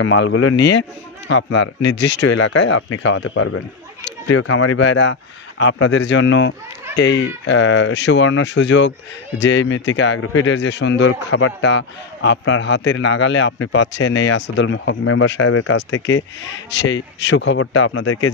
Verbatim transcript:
মালগুলো নিয়ে আপনার নির্দিষ্ট এলাকায় আপনি খাওয়াতে পারবেন। প্রিয় খামারি ভাইরা, আপনাদের জন্য এই সুবর্ণ সুযোগ যে এই মৃত্তিকা অ্যাগ্রোফিডের যে সুন্দর খাবারটা আপনার হাতের নাগালে আপনি পাচ্ছেন এই আসাদুল হক মেম্বার সাহেবের কাছ থেকে, সেই সুখবরটা আপনাদেরকে